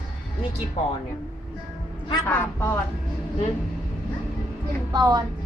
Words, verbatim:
นี่กี่ปอนด์เนี่ยห้าปอนด์ปอนด์หนึ่งปอนด์